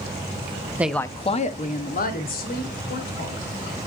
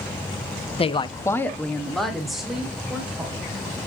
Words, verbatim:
They lie quietly in the mud and sleep or talk.